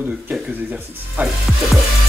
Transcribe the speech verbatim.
de quelques exercices. Allez, ciao, ciao.